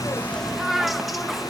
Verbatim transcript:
(no speech)